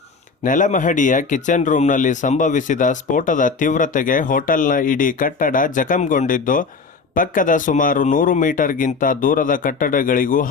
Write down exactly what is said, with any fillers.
ನೆಲಮಹಡಿಯ kitchen ರೂಮ್ನಲ್ಲಿ ಸಂಭವಿಸಿದ ಸ್ಫೋಟದ ತೀವ್ರತೆಗೆ ಹೋಟೆಲ್ನ ಇಡೀ ಕಟ್ಟಡ ಜಖಂಗೊಂಡಿದ್ದು, ಪಕ್ಕದ ಸುಮಾರು ನೂರು ಮೀಟರ್ಗಿಂತ ದೂರದ ಕಟ್ಟಡಗಳಿಗೂ